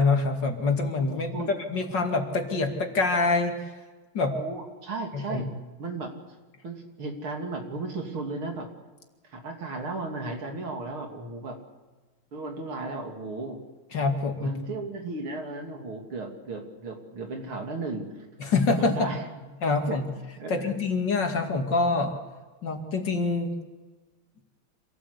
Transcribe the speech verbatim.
นะครับแบบมันจะเหมือนมันจะแบบมีความแบบตะเกียกตะกายแบบโอ้ใช่ใช่มันแบบมันเหตุการณ์นั้นแบบโอ้มันสุดๆเลยนะแบบขาดอากาศแล้วมันหายใจไม่ออกแล้วแบบโอ้โหแบบทุรนทุรายแล้วโอ้โหครับผมมันเสี้ยววินาทีนะตอนนั้นโอ้โหเกือบเกือบเกือบเกือบเป็นข่าวหน้าหนึ่งจนได้ครับผมแต่จริงๆเนี่ยครับผมก็เนาะจริง